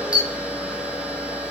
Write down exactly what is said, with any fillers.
(no speech)